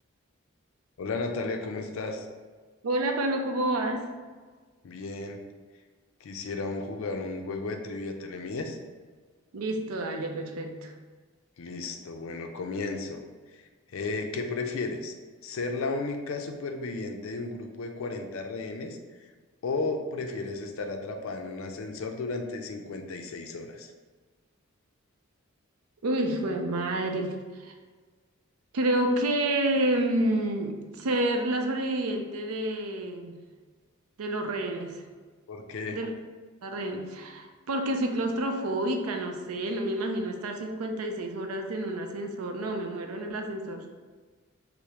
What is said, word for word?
Hola Natalia, ¿cómo estás? Hola Pablo, ¿cómo vas? Bien, quisiera un- jugar un juego de trivia, ¿te le mides? Listo, dale, perfecto. Listo, bueno, comienzo. Eh, ¿qué prefieres? ¿Ser la única superviviente de un grupo de cuarenta rehenes o prefieres estar atrapada en un ascensor durante cincuenta y seis horas? Uy, hijo de madre. Creo que mm, ser la sobreviviente de, de los rehenes, de Porque, los rehenes, porque soy claustrofóbica, no sé, no me imagino estar cincuenta y seis horas en un ascensor, no, me muero en el ascensor.